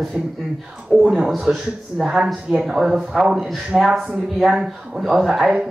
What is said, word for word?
finden. Ohne unsere schützende Hand werden eure Frauen in Schmerzen gebären und eure Alten